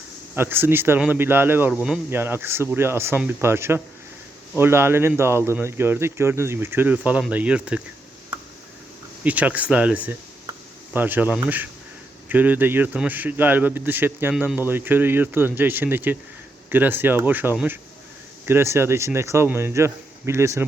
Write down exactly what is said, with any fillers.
Akısının iç tarafında bir lale var bunun. Yani akısı buraya asan bir parça. O lalenin dağıldığını gördük. Gördüğünüz gibi körüğü falan da yırtık. İç aks lalesi parçalanmış. Körüğü de yırtılmış. Galiba bir dış etkenden dolayı körüğü yırtılınca içindeki gres yağı boşalmış. Gres yağı da içinde kalmayınca bilyesini